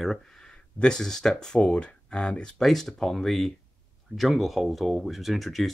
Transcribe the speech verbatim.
mirror. This is a step forward, and it's based upon the jungle hold all, which was introduced